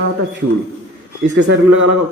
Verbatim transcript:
होता है फ्यूल, इसके साइड में लगा लगा